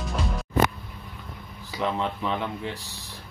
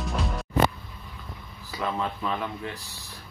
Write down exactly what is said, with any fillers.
Selamat malam guys.